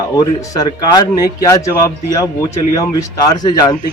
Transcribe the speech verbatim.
और सरकार ने क्या जवाब दिया वो चलिए हम विस्तार से जानते